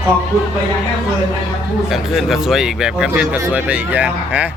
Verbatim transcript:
ขอบคุณไปยังแม่เฟิร์นนะครับผู้กลางคืนก็สวยอีกแบบกลางคืนก็สวยไปอีกอย่างฮะ